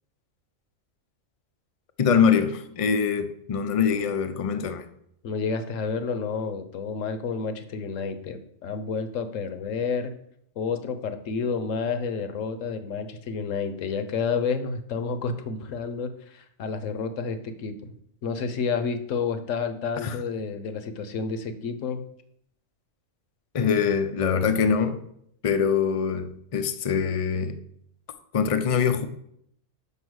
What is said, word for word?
¿Qué tal, Mario? Eh, no, no lo llegué a ver, coméntame. No llegaste a verlo, no, todo mal con el Manchester United. Han vuelto a perder otro partido más de derrota del Manchester United. Ya cada vez nos estamos acostumbrando a las derrotas de este equipo. No sé si has visto o estás al tanto de, de la situación de ese equipo. Eh, la verdad que no, pero este, ¿contra quién había jugado?